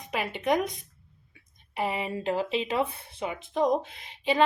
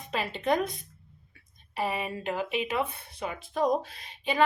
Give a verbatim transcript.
Pentacles and uh, Eight of Swords. So ఇలా